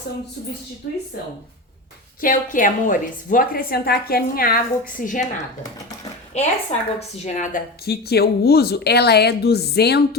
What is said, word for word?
de substituição. Que é o que, amores? Vou acrescentar aqui a minha água oxigenada. Essa água oxigenada aqui que eu uso, ela é duzentos